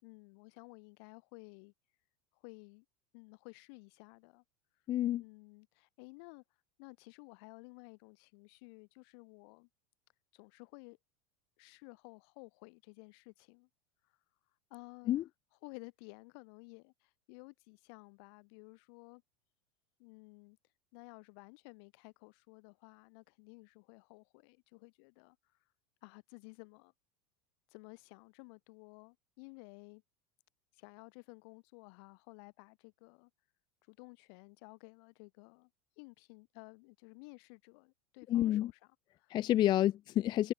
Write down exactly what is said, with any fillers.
嗯，我想我应该会会嗯，会试一下的。嗯。嗯，诶，那那其实我还有另外一种情绪，就是我总是会事后后悔这件事情。呃，嗯。后悔的点可能也也有几项吧，比如说，嗯，那要是完全没开口说的话，那肯定是会后悔，就会觉得，啊，自己怎么怎么想这么多，因为想要这份工作哈，后来把这个主动权交给了这个应聘呃，就是面试者对方手嗯，上。还是比较还是